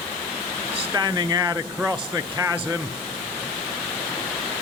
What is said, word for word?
standing out across the chasm.